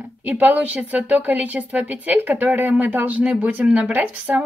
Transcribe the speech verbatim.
И получится то количество петель, которое мы должны будем набрать в самом